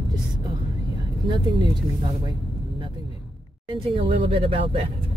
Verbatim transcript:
Just, oh yeah, it's nothing new to me, by the way. Nothing new. Venting a little bit about that.